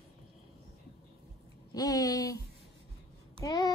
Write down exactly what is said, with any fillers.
Hey.